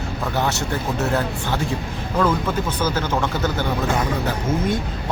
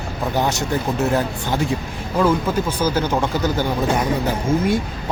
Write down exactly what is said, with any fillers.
പ്രകാശത്തെ കൊണ്ടുവരാൻ സാധിക്കും. നമ്മുടെ ഉൽപ്പത്തി പുസ്തകത്തിൻ്റെ തുടക്കത്തിൽ തന്നെ നമ്മൾ കാണുന്നുണ്ട്, ഭൂമി